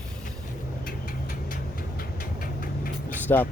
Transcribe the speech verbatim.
Stop.